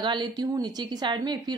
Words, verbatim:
लगा लेती हूँ नीचे की साइड में। फिर